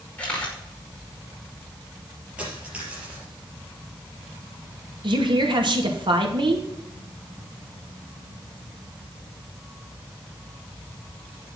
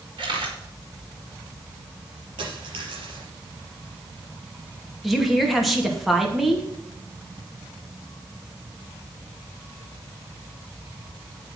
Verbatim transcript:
Did you hear how she defied me?